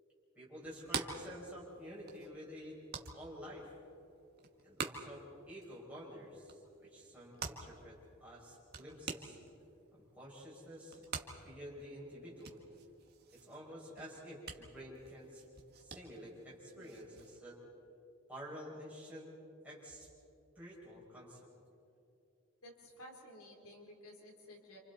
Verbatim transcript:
People describe the sense of unity within all life and also ego wonders, which some interpret as glimpses of consciousness beyond the individual. It's almost as if the brain can simulate experiences that parallel ancient ex-spiritual concept. That's fascinating because it suggests